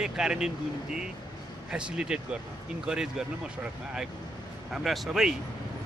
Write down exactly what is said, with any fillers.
कार्यान्वयनको निम्ति फेसिलिटेट गर्न इन्करेज गर्न म सडकमा आएको हुँ। हाम्रा सबै